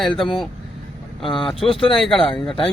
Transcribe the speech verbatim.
వెళ్తాము. చూస్తున్నాయి ఇక్కడ ఇంకా టైం